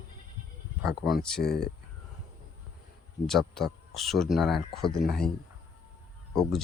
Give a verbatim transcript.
भगवान से जब तक सूर्य नारायण खुद नहीं उग